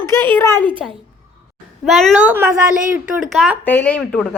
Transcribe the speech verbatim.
നമുക്ക് ഇറാനി ചായ വെള്ളവും മസാലയും ഇട്ട് കൊടുക്കാം തേയിലയും ഇട്ട് കൊടുക്കാം